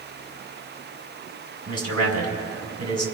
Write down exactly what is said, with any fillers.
Mister Rapid, it is